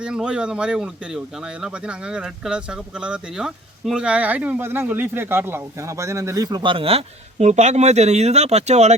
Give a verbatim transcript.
நோய் வந்த மாதிரியே உங்களுக்கு தெரியும். ஓகே ஆனால் இதெல்லாம் பார்த்தீங்கன்னா அங்கங்கே ரெட் கலர் சிகப்பு கலராக தெரியும். உங்களுக்கு ஐட்டம் பார்த்தீங்கன்னா உங்கள் லீஃப்லேயே காட்டலாம். ஓகே ஆனால் பார்த்தீங்கன்னா இந்த லீஃபில் பாருங்கள் உங்களுக்கு பார்க்கும்போது தெரியும் இதுதான் பச்சை வாழை